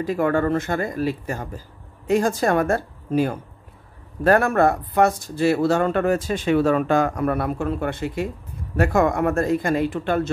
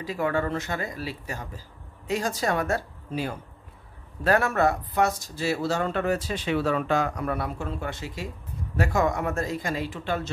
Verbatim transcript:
ঠিক অর্ডার অনুসারে লিখতে হবে। এই হচ্ছে আমাদের নিয়ম। দেন আমরা ফার্স্ট যে উদাহরণটা রয়েছে সেই উদাহরণটা আমরা নামকরণ করা শিখি। দেখো আমাদের এইখানে এই টোটাল